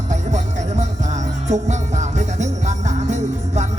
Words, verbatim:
ไก่บอลไก่มั่งตาสุกมั่งตาเพชรเทวันดาเทวัน